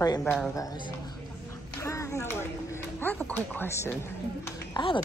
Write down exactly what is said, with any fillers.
Crate and Barrel, guys. Hi. How are you? I have a quick question. Mm-hmm. I have a